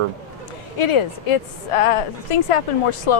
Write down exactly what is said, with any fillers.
It is. It's uh, things happen more slowly.